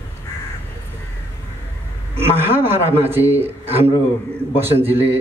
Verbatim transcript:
महाभारतमा चाहिँ हाम्रो बसन्तजीले